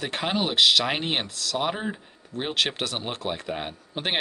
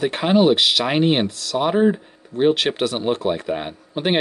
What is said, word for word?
They kind of look shiny and soldered. The real chip doesn't look like that. One thing I